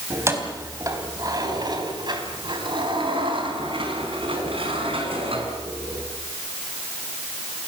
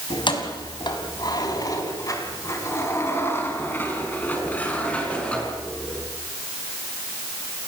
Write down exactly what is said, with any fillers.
(no speech)